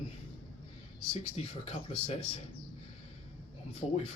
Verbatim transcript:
sixty for a couple of sets, one forty for